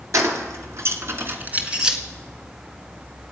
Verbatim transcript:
(no speech)